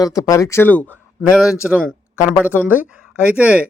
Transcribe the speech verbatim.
పరీక్షలు నిర్వహించడం కనబడుతుంది. అయితే